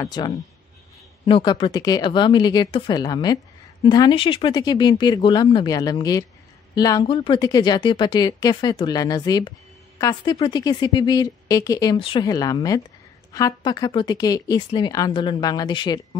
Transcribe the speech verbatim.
পাঁচজন। নৌকা প্রতীকে আওয়ামী লীগের তুফাইল আহমেদ, ধানের শীষ প্রতীকে বিএনপির গোলাম নবী আলমগীর, লাঙ্গুল প্রতীকে জাতীয় পার্টির কেফায়েতুল্লাহ নাজিব, কাস্তি প্রতীকে সিপিবির এ কে এম সোহেল আহমেদ, হাতপাখা প্রতীকে ইসলামী আন্দোলন বাংলাদেশের